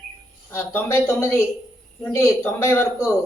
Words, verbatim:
తొంభై తొమ్మిది నుండి తొంభై వరకు